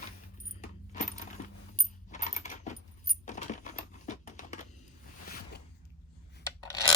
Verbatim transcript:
(no speech)